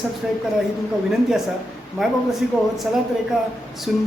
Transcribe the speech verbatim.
Subscribe करा ही तुमकां विनंती आसा. माय बाप शिकोवत चला तर एका सुंदर